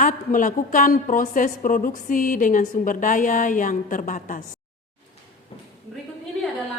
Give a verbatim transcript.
melakukan proses produksi dengan sumber daya yang terbatas. Berikut ini adalah